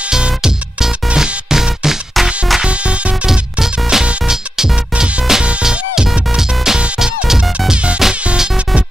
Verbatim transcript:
(no speech)